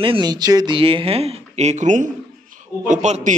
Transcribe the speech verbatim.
नीचे दिए हैं एक रूम, ऊपर तीन